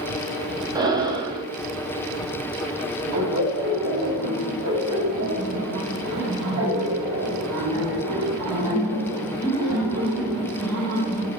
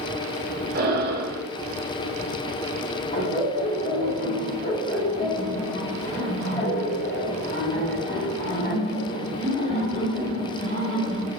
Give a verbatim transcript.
(no speech)